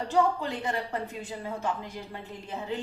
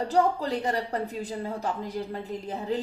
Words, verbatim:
job को लेकर अब कंफ्यूजन में हो तो आपने जजमेंट ले लिया है,